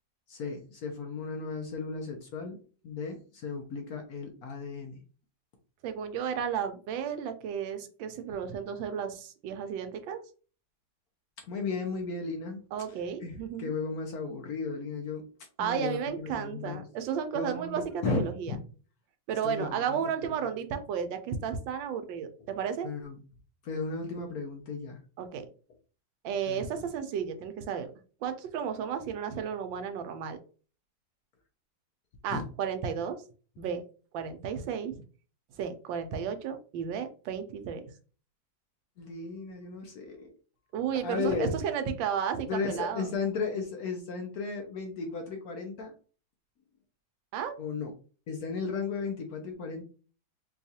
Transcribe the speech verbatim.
C. Se forma una nueva célula sexual. D. Se duplica el A D N. Según yo era la B, la que es que se producen dos células hijas idénticas. Muy bien, muy bien, Lina. Ok. Qué juego más aburrido, Lina. Yo. Ay, a mí me encanta. Estas son cosas muy básicas de biología. Pero bueno, hagamos una última rondita, pues, ya que estás tan aburrido. ¿Te parece? Pero, pero una última pregunta y ya. Ok. Eh, esta está sencilla, tienes que saber. ¿Cuántos cromosomas tiene una célula humana normal? A, cuarenta y dos, B, cuarenta y seis, C, cuarenta y ocho y D, veintitrés. Lina, yo no sé. Uy, pero esto, esto es genética básica, pelado. ¿Está entre, está, está entre veinticuatro y cuarenta? ¿Ah? ¿O no? ¿Está en el rango de veinticuatro y cuarenta?